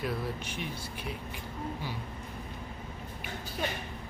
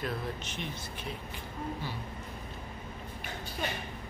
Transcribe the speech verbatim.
Of a cheesecake. Hmm.